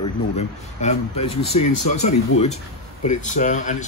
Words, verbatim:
Ignore them. Um, but as you can see inside, it's only wood, but it's uh, and it's